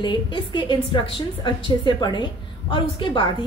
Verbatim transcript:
इसके इंस्ट्रक्शंस अच्छे से पढ़ें और उसके बाद ही